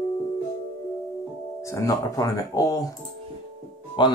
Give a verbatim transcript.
So not a problem at all.